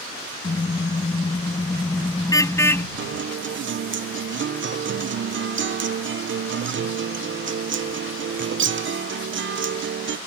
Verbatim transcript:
(no speech)